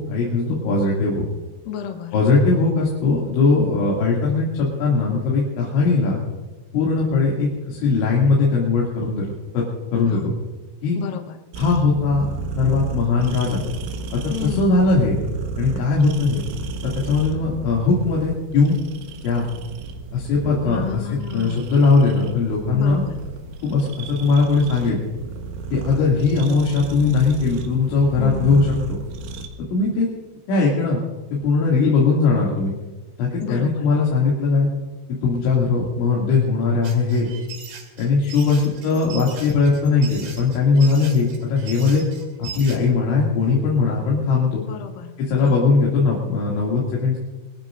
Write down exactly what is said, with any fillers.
काही असतो positive hook. बरोबर. पॉझिटिव्ह हुक असतो जो अ, अल्टरनेट शब्दांना मतलब एक कहाणीला पूर्णपणे एक अशी लाईनमध्ये कन्व्हर्ट करून देतो कर करून हां. देतो, की बरोबर. हा होता सर्वात महान राजा. आता कसं हं. झालं हे आणि काय होतं हे? तर त्याच्यामध्ये मग अ, हुकमध्ये क्यों, क्या असे प अ, हां, असे हां. अ, शब्द लावले ना, तर लोकांना बरोबर. खूप असं असं तुम्हाला कोणी सांगेल, की अगर ही अमावस्या तुम्ही नाही केली, तुमचं घरात घेऊ शकतो. तर तुम्ही ते ते ऐकणं, ते पूर्ण रील बघून जाणार तुम्ही. का की त्याने बरोबर. तुम्हाला सांगितलं काय, की तुमच्या घरामध्ये होणार आहे हे. त्याने शुभ अशुभ वाचले प्रयत्न नाही केले. पण त्याने म्हणाले हे आता हे मध्ये आपली आई म्हणा, कोणी पण म्हणा, आपण थांबतो, बरोबर. की चला बघून घेतो नव अ, नव्वद सेकंड